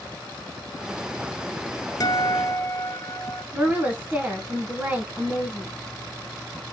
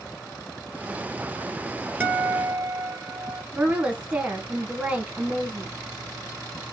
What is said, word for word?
Marilla stared in blank amazement.